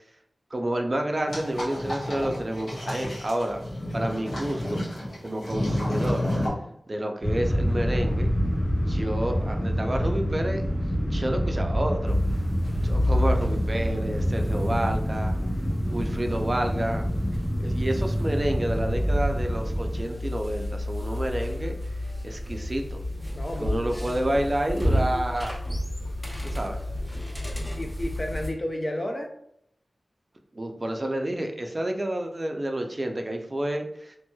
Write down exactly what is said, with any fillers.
como el más grande a nivel internacional lo tenemos a él. Ahora, para mi gusto, como consumidor de lo que es el merengue, yo, donde estaba Rubí Pérez, yo no escuchaba a otro. Yo como Rubí Pérez, Sergio Valga, Wilfrido Valga, y esos merengues de la década de los ochenta y noventa son unos merengues exquisitos, que uno lo puede bailar y durar, tú sabes. ¿Y, y Fernandito Villalona? Por eso le dije, esa década del ochenta, que ahí fue